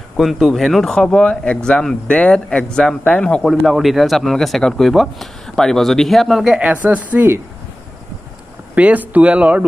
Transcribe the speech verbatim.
কোনটো ভেনুত হ'ব exam date exam time সকলোবিলাকৰ details আপোনালোকে চেক আউট কৰিব পাৰিব যদিহে আপোনালোকে এছএছসি পেজ টুৱেলভ